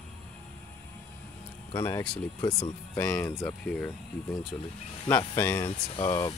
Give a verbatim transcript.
I'm gonna actually put some fans up here eventually. Not fans, uh,